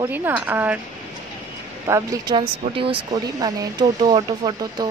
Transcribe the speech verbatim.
করি না, আর public transport use করি, মানে টোটো, অটো ফটো। তো